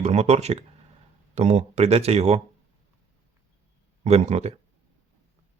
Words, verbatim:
вібромоторчик, тому прийдеться його вимкнути.